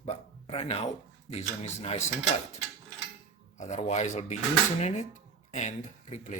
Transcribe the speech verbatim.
but right now this one is nice and tight. Otherwise I'll be loosening it and replacing